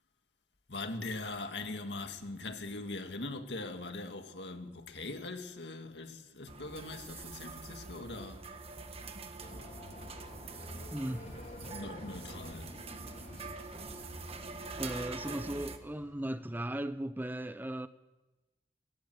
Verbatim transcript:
War denn der einigermaßen, kannst du dich irgendwie erinnern, ob der, war der auch ähm, okay als, äh, als, als Bürgermeister von San Francisco oder Hm. neu- neutral? Äh, sagen wir so, äh, neutral, wobei äh,